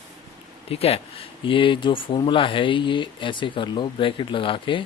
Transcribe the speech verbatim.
ठीक है, ये जो फॉर्मूला है ये ऐसे कर लो ब्रैकेट लगा के,